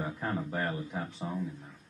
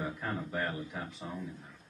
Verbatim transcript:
A kind of ballad type song in there.